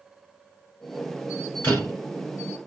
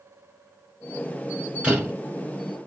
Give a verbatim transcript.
(no speech)